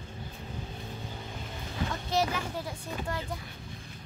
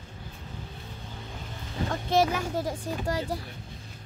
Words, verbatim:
Okey dah, duduk situ aja.